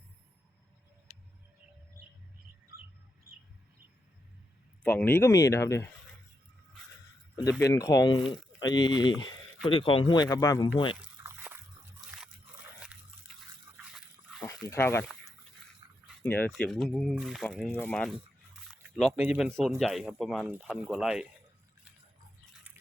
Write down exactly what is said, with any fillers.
ฝั่งนี้ก็มีนะครับนี่มันจะเป็นคลองไอ้เขาเรียกคลองห้วยครับบ้านผมห้วยกินข้าวกันเนี่ยเสียงวุ้งวุ้งฝั่งนี้ประมาณล็อกนี้จะเป็นโซนใหญ่ครับประมาณพันกว่าไร่